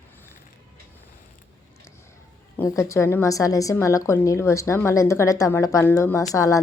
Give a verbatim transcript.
ఇంకా చూడండి మసాలా వేసి మళ్ళీ కొన్ని నీళ్ళు పోసిన మళ్ళీ ఎందుకంటే టమాటా పండ్లు మసాలా